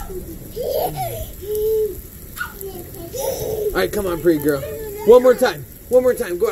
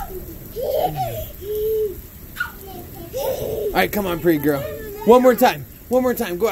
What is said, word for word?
All right, come on, pretty girl. One more time. One more time. Go.